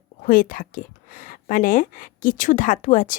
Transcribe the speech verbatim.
হয়ে থাকে। মানে কিছু ধাতু আছে